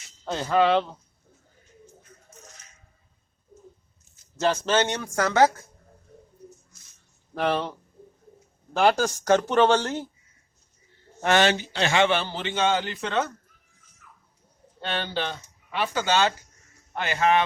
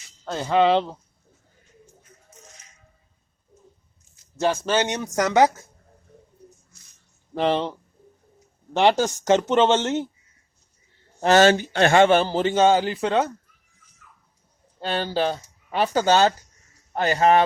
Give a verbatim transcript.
I have Jasmanium sambac. Now that is Karpuravalli, and I have a Moringa oleifera, and uh, after that I have